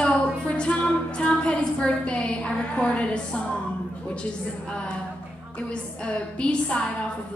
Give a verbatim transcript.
So for Tom Tom Petty's birthday, I recorded a song, which is uh, it was a B-side off of